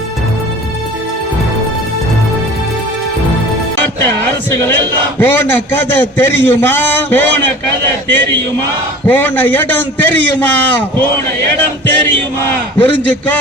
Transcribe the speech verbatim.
அரசுகள் எல்லாம் போன கதை தெரியுமா போன கதை தெரியுமா போன இடம் தெரியுமா போன இடம் தெரியுமா புரிஞ்சுக்கோ.